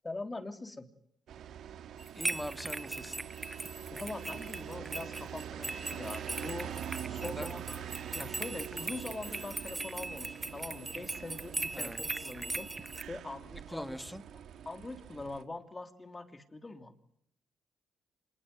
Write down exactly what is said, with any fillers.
Selamlar, nasılsın? İyiyim abi, sen nasılsın? Valla ben de iyiyim ama biraz kafam karıştı ya. Bu son Neden? zaman, ya şöyle uzun zamandır ben telefon almamıştım, tamam mı? beş senedir bir telefon Evet. kullanıyordum ve Ne Android, kullanıyorsun? Android kullanıyorum abi. OnePlus diye bir marka, hiç duydun mu?